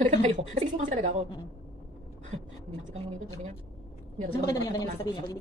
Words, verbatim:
Talagang ayaw ko. Kasi gising po kasi talaga ako. Mm-hmm. Hindi na kasi kami nito. Sabi niya. Saan ba ganda niya ganyan lang sabihin niya?